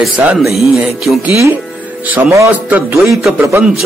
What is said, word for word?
ऐसा नहीं है, क्योंकि समस्त द्वैत प्रपंच